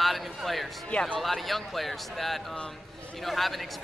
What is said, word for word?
A lot of new players, yeah. you know, a lot of young players that, um, you know, haven't experienced